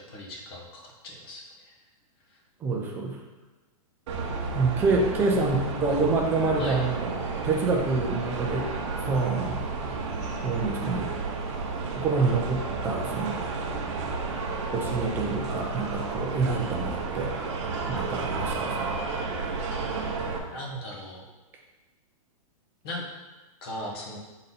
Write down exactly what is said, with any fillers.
やっぱり時間かかっちゃいますよね。そうですそうです。K, K さんが読まれたの哲学の中でその心に残ったそのお仕事というか、なんかこう選んだものって何かありましたか？なんだろう、なんかその